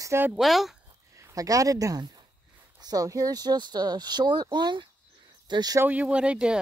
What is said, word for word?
Instead, well, I got it done. So here's just a short one to show you what I did.